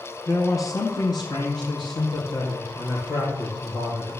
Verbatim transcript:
There was something strangely sympathetic and attractive about it.